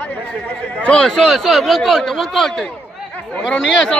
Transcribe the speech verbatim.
Soy, soy, soy, buen corte, buen corte. Pero ni esa.